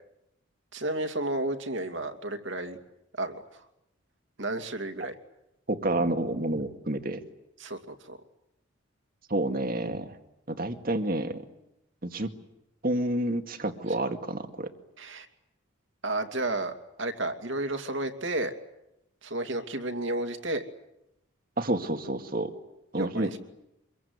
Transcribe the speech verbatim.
ちなみにそのお家には今どれくらいあるの？何種類ぐらい？他のものを含めて。そうそうそう。そうね。だいたいね、じゅっぽん近くはあるかな、これ。ああ、じゃあ、あれか、いろいろ揃えて、その日の気分に応じてあ、そうそうそうそう。その日の、呼ぶにし、